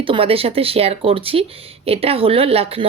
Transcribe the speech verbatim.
তোমাদের সাথে শেয়ার করছি। এটা হলো লখনৌ